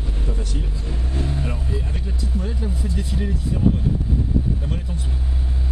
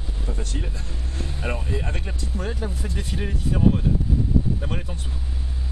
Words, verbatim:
pas facile. Alors, et avec la petite molette, là, vous faites défiler les différents modes. La molette en dessous.